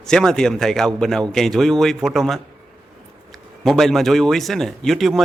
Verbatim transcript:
શેમાંથી એમ થાય કે આવું બનાવું? ક્યાંય જોયું હોય ફોટોમાં, મોબાઈલમાં જોયું હોય છે ને, યુટ્યુબમાં